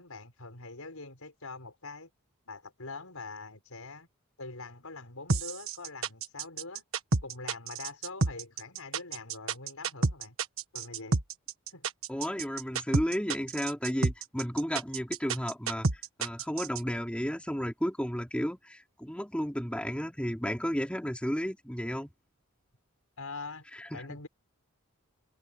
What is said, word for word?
bạn, thường thì giáo viên sẽ cho một cái bài tập lớn và sẽ tùy lần, có lần bốn đứa, có lần sáu đứa cùng làm, mà đa số thì khoảng hai đứa làm rồi nguyên đám hưởng các bạn. Rồi là vậy. Ủa, rồi mình xử lý vậy sao? Tại vì mình cũng gặp nhiều cái trường hợp mà uh, không có đồng đều vậy á, xong rồi cuối cùng là kiểu cũng mất luôn tình bạn á, thì bạn có giải pháp nào xử lý vậy không? À, bạn nên biết